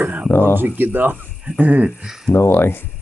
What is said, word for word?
No. Kita. No ay.